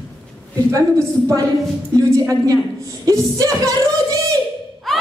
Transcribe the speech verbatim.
Перед вами выступали люди огня. Из всех орудий!